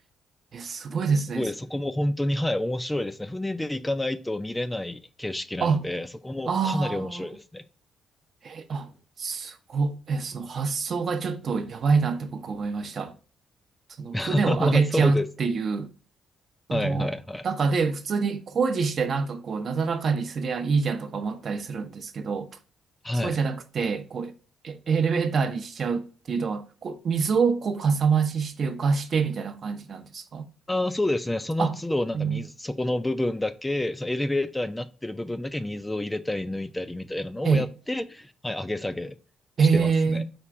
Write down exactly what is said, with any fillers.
え、すごいですね。すごい、そこも本当に、はい、面白いですね。船で行かないと見れない景色なのあ、で、そこもかなり面白いあですね。ー、え、あ、すご、え、その発想がちょっとやばいなって僕思いました。その船を上げちゃうっそうです。ていう、そはいはのいはい。中で普通に工事してなんかこうなだらかにすりゃいいじゃんとか思ったりするんですけど、はい。そうじゃなくて、こう、エエレベーターにしちゃうっていうのは、こう、水をこう、かさ増しして浮かしてみたいな感じなんですか？ああ、そうですね。そのあ、都度、なんか水、うん、そこの部分だけ、そのエレベーターになってる部分だけ水を入れたり抜いたりみたいなのをやっえ、て、はい、上げ下げしてますえね。